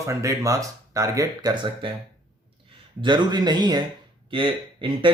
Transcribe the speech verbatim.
Hundred marks target कर सकते हैं। जरूरी नहीं है कि इंटेल